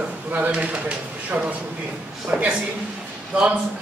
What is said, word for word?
Afortunadament, perquè això no ha sortit perquè sí, doncs